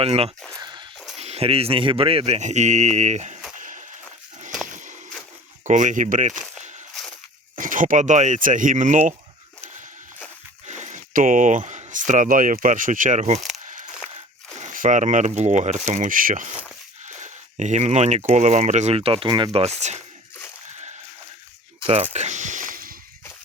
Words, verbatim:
Різні гібриди, і коли гібрид попадається гімно, то страдає в першу чергу фермер-блогер, тому що гімно ніколи вам результату не дасть. Так.